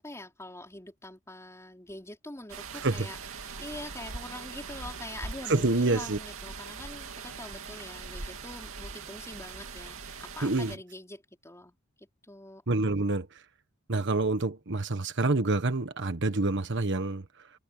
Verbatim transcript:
Apa ya, kalau hidup tanpa gadget tuh menurutku kayak iya, kayak kurang gitu loh, kayak ada yang ada yang Iya kurang sih. gitu. Karena kan kita tahu betul ya, gadget tuh multifungsi banget ya, apa-apa Mhm. dari gadget gitu loh, gitu. Bener bener. Nah, kalau untuk masalah sekarang juga kan ada juga masalah yang